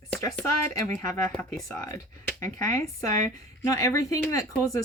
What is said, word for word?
stress side and we have our happy side. Okay, so not everything that causes